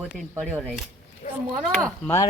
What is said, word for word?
પડ્યો રહીશ મારો માર